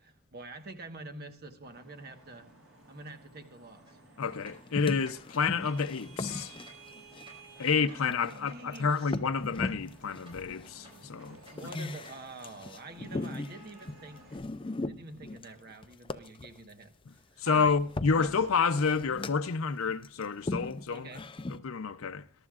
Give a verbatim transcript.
Boy, I think I might have missed this one. I'm gonna have to. I'm gonna have to take the loss. Okay, it is Planet of the Apes. A planet. Apparently, one of the many Planet of the Apes. So. One of the, oh, I, you know what? I didn't even think. Didn't even think of that route, even though you gave me the hint. So you're still positive. You're at fourteen hundred. So you're still still, okay. still doing okay.